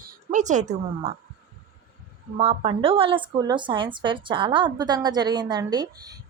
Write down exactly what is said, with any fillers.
మీ చైతుమమ్మ. మా పండు వాళ్ళ స్కూల్లో సైన్స్ ఫేర్ చాలా అద్భుతంగా జరిగిందండి.